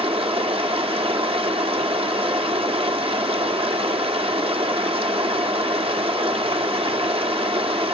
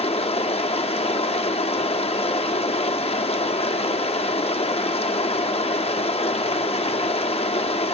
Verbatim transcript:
(no speech)